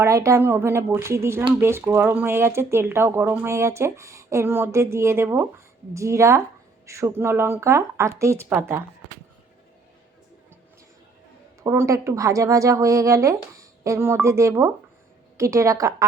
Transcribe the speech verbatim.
কড়াইটা আমি ওভেনে বসিয়ে দিলাম, বেশ গরম হয়ে গেছে, তেলটাও গরম হয়ে গেছে। এর মধ্যে দিয়ে দেব জিরা, শুকনো লঙ্কা আর তেজপাতা। ফোড়নটা একটু ভাজা ভাজা হয়ে গেলে এর মধ্যে দেব কেটে রাখা